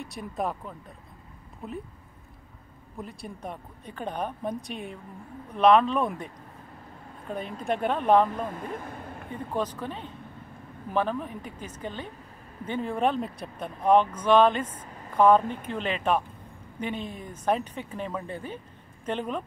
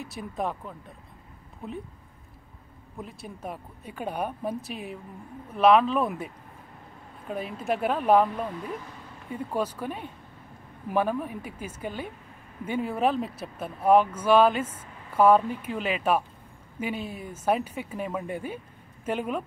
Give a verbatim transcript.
చింతాకు అంటారు, పులి పులి చింతాకు. ఇక్కడ మంచి లాన్లో ఉంది, ఇక్కడ ఇంటి దగ్గర లాన్లో ఉంది. ఇది కోసుకొని మనము ఇంటికి తీసుకెళ్ళి దీని వివరాలు మీకు చెప్తాను. ఆక్సాలిస్ కార్నిక్యులేటా దీని సైంటిఫిక్ నేమ్ అండి, అది తెలుగులో